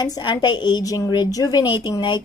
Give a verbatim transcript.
Anti-aging rejuvenating night